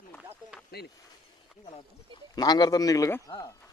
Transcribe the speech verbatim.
नांगर तर निघलं का?